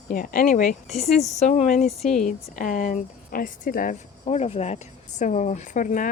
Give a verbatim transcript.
Yeah, anyway, this is so many seeds and I still have all of that. So for now